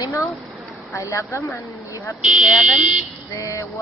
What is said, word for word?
Animals, I love them, and you have to care them. The